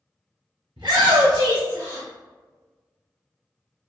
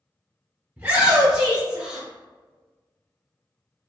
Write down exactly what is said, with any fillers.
Oh, jeez.